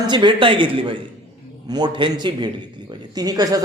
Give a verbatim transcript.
भेट नाही घेतली पाहिजे, मोठ्यांची भेट घेतली पाहिजे. तीही कशा